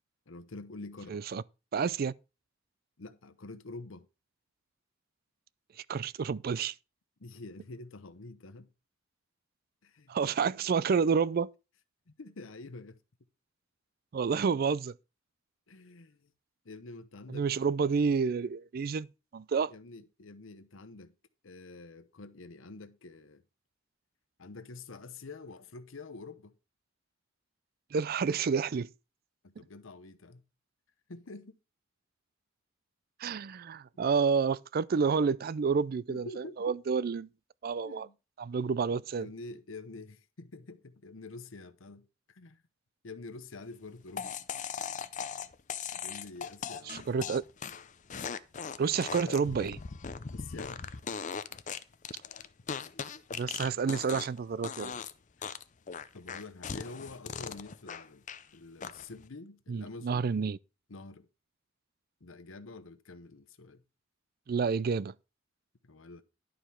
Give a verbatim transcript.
انا قلت لك قول لي في, قاره. في, في اسيا. لا، قاره اوروبا. ايه قارة اوروبا دي؟ يعني انت عبيط ها. هو في حاجة اسمها قارة اوروبا؟ ايوه يا ابني. والله ما بهزر. يا ابني ما انت دي مش عندك. اوروبا دي، ريجن، يا منطقة. ابني يا ابني انت عندك آه قار- يعني عندك آه عندك يسطا اسيا وافريقيا واوروبا. يا نهار اسود احلف. انت بجد عبيط ها. اه افتكرت اللي هو الاتحاد الاوروبي وكده، انا فاهم اللي هو الدول اللي مع مع بعض عامله جروب على يا الواتساب. ابني يا ابني يا ابني روسيا بتاع ده. يا ابني روسيا عادي في قاره اوروبا. تقول لي اسيا يا مش في عم. قارة أ- روسيا في قارة اوروبا ايه؟ روسيا. طب بس هسألني سؤال عشان انت ضربت يلا. طب بقول لك عليه، هو اطول نيل في العالم؟ المسيسيبي، مم. نهر الامازون. النيل. نهر. ده اجابه ولا بتكمل السؤال؟ لا، اجابة. يا ولا.